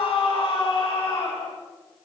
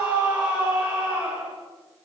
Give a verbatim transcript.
(no speech)